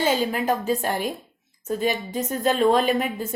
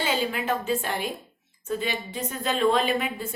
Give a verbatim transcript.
element of this array. So that this is the lower limit, this